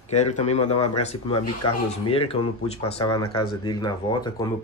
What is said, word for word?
Quero também mandar um abraço aí pro meu amigo Carlos Meira, que eu não pude passar lá na casa dele na volta, como eu